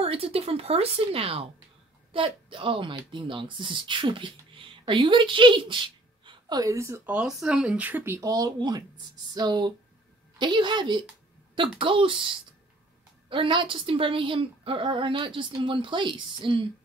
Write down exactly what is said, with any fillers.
It's a different person now. That, oh my ding dongs, this is trippy. Are you gonna change? Okay, this is awesome and trippy all at once. So, there you have it. The ghosts are not just in Birmingham, are, are, are not just in one place. And